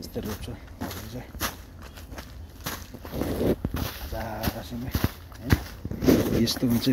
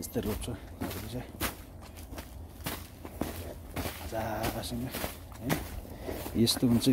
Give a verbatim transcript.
Este lucu aja aja sini यस्तो हुन्छ